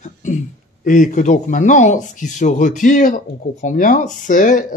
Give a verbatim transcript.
Et que donc maintenant, ce qui se retire, on comprend bien, c'est